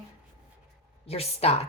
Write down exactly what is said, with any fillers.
you're stuck.